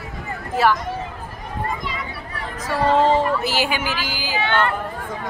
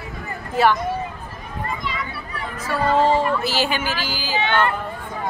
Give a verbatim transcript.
या सो so, ये है मेरी